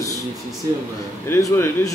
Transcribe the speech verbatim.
It is what it is.